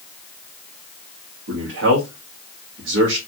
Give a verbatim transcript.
renewed health, exertion,